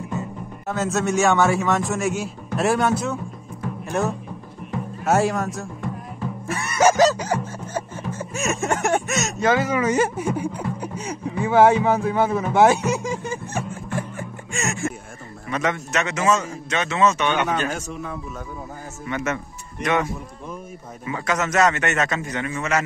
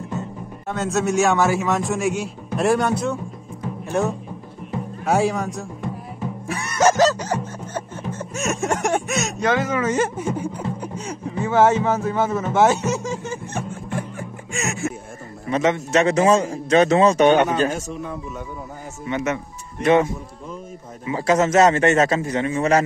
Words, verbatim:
से मिली हमारे Himanshu Negi. Hello Himanshu. Hello hi Himanshu. यो भी सुनो ये मी भाई हिमांशु हिमांशु को भाई मतलब जाको धुआं जो धुआं तो नाम बोला करो ना ऐसे मतलब जो कसम से हामी त इधा कन्फ्युजन मी बोला